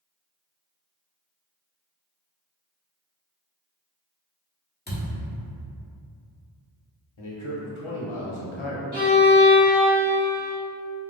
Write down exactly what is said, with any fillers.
and a trip of twenty miles in Cairo.